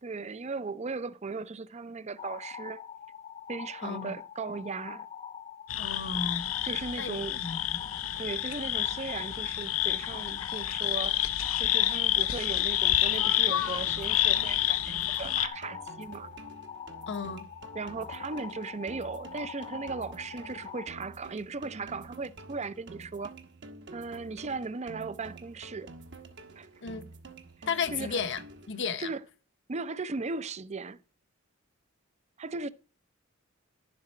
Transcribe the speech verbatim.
对，因为我我有个朋友，就是他们那个导师非常的哦高压，哦，就是那种，对，就是那种虽然就是嘴上不说，就是他们不会有那种国内不是有个实验室会软那个打卡机嘛，嗯然后他们就是没有，但是他那个老师就是会查岗，也不是会查岗，他会突然跟你说，嗯，你现在能不能来我办公室？嗯，大概就是很几点呀？几点呀？就是没有，他就是没有时间，他就是